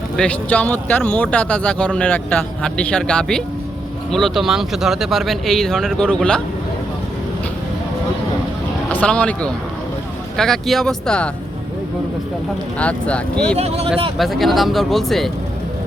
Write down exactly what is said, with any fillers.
বেশ চমৎকার মোটা তাজা করণের একটা হাড্ডিসার গাভী, মূলত মাংস ধরাতে পারবেন এই ধরনের গরুগুলা। আসসালামু আলাইকুম কাকা, কি অবস্থা? আচ্ছা, কি বেচা কেনা দাম দর বলছে?